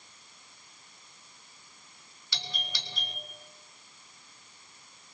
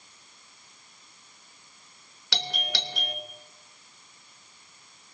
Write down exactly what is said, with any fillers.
(no speech)